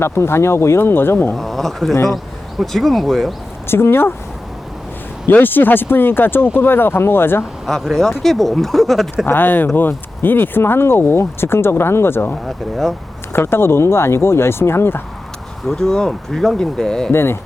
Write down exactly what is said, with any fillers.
납품 다녀오고 이러는 거죠 뭐. 아 그래요? 네. 그럼 지금은 뭐예요? 지금요? 열 시 사십 분이니까 조금 꿀벌다가 밥 먹어야죠. 아 그래요? 크게 뭐 없는 것 같아요. 아유 뭐 일이 있으면 하는 거고 즉흥적으로 하는 거죠. 아 그래요? 그렇다고 노는 거 아니고 열심히 합니다. 요즘 불경기인데 네네.